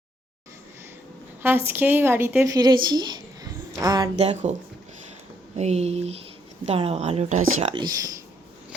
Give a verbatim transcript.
আজকেই বাড়িতে ফিরেছি আর দেখো এই দাঁড়াও আলোটা জ্বালি,